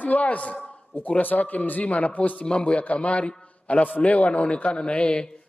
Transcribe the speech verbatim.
wazi ukurasa wake mzima anaposti mambo ya kamari, alafu leo anaonekana na yeye